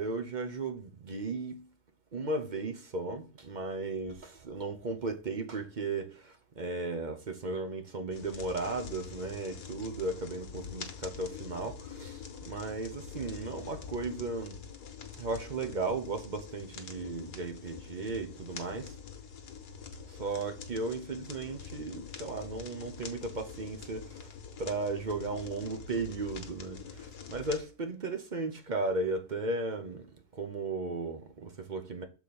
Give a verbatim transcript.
Eu já joguei uma vez só, mas eu não completei porque é, as sessões normalmente são bem demoradas, né, e tudo, eu acabei não conseguindo ficar até o final. Mas assim, não é uma coisa... Eu acho legal, gosto bastante de, de R P G e tudo mais. Só que eu, infelizmente, sei lá, não, não tenho muita paciência pra jogar um longo período, né? Mas eu acho super interessante, cara, e até como você falou que